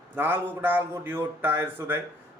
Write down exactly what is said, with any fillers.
నాలుగు నాలుగు new tyres ఉన్నాయి.